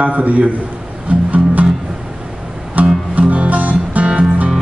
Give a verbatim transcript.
For the youth.